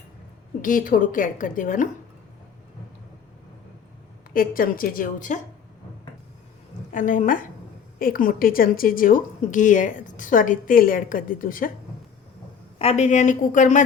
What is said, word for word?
ઘી થોડુંક એડ કરી દેવાનું, એક ચમચી જેવું છે, અને એમાં એક મોટી ચમચી જેવું ઘી સોરી તેલ એડ કરી દીધું છે. આ બિરયાની કુકરમાં